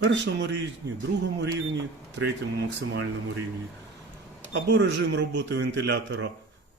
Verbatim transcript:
першому рівні, другому рівні, третьому максимальному рівні, або режим роботи вентилятора